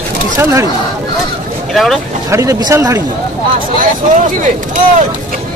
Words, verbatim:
विशाल धाड़ी धाड़ी विशाल धाड़ी